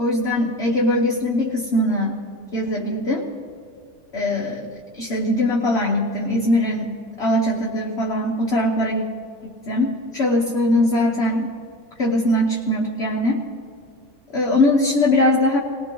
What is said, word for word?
O yüzden Ege bölgesinin bir kısmını gezebildim. Ee, işte Didim'e falan gittim. İzmir'in Alaçatı'dır falan o taraflara gittim. Kuşadası'nın zaten Kuşadası'ndan çıkmıyorduk yani. Ee, onun dışında biraz daha